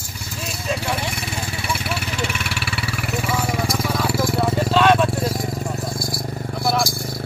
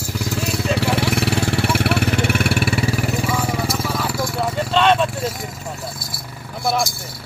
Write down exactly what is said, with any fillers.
Number